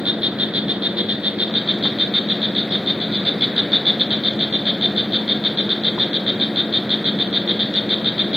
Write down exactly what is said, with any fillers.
(no speech)